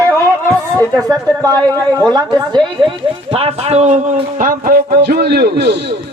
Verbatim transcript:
Oops, intercepted by Hollanda's Jake. Pass to Hamburg Julius.